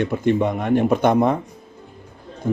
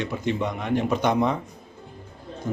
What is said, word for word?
Pertimbangan yang pertama